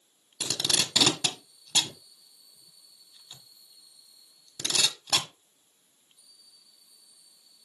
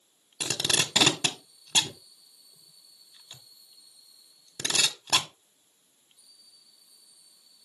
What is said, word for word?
(no speech)